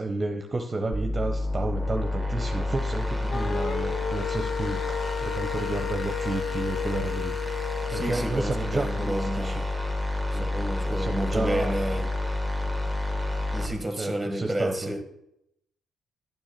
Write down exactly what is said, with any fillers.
il, il costo della vita sta aumentando tantissimo, forse anche più nel senso qui per quanto riguarda gli affitti e quelle robe lì. Perché sì, sì, noi siamo già economici, siamo già bene la situazione dei prezzi. Stato.